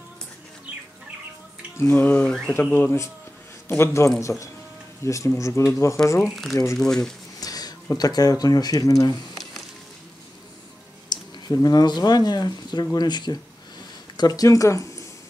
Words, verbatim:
Но это было, значит, ну, год два назад. Я с ним уже года два хожу, как я уже говорил. Вот такая вот у него фирменная, фирменное название треугольнички. Картинка